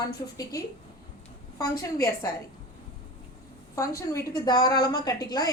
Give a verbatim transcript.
One ஃபிஃப்டிக்கு function wear sorry. Function வீட்டுக்கு தாராளமாக கட்டிக்கலாம்.